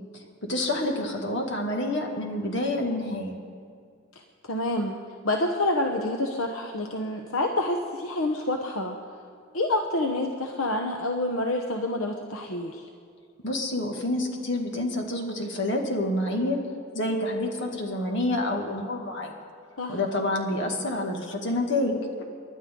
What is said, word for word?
بتشرح لك الخطوات عملية من البداية للنهاية. تمام. بدأت أتفرج على فيديوهات الشرح لكن ساعات بحس في حاجة مش واضحة. ايه أكتر الناس بتغفل عنها أول مرة يستخدموا أدوات التحليل؟ بصي، هو في ناس كتير بتنسى تظبط الفلاتر والمعايير زي تحديد فترة زمنية أو جمهور معين، وده صح. طبعا بيأثر على دقة النتائج.